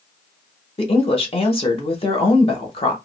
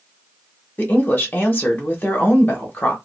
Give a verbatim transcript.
The English answered with their own battle cry.